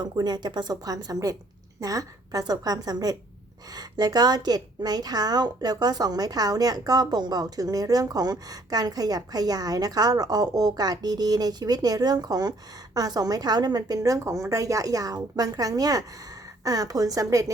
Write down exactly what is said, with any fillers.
ของคุณเนี่ยจะประสบความสำเร็จนะประสบความสำเร็จแล้วก็เจ็ดไม้เท้าแล้วก็สองไม้เท้าเนี่ยก็บ่งบอกถึงในเรื่องของการขยับขยายนะคะเอาโอกาสดีๆในชีวิตในเรื่องของอ่าสองไม้เท้าเนี่ยมันเป็นเรื่องของระยะยาวบางครั้งเนี่ยผลสำเร็จ